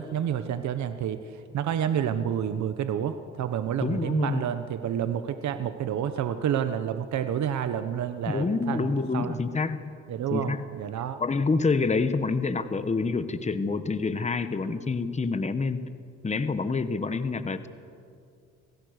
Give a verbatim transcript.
giống như hồi xưa anh chơi âm nhạc thì nó có giống như là mười mười cái đũa, xong rồi mỗi lần mình ném banh lên thì mình lượm một cái chai, một cái đũa, xong rồi cứ lên là lượm một cây đũa thứ hai, lượm lên là đúng thành đúng đúng, đúng chính xác. Dạ đúng không? Dạ đó. Bọn anh cũng chơi cái đấy, xong bọn anh sẽ đọc là ừ như kiểu chuyển chuyển một chuyển chuyển hai thì bọn anh khi khi mà ném lên ném quả bóng lên thì bọn anh gặp là